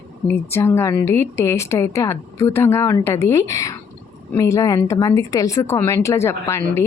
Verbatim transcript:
నిజంగా అండి టేస్ట్ అయితే అద్భుతంగా ఉంటుంది. మీలో ఎంతమందికి తెలుసు కామెంట్లో చెప్పండి.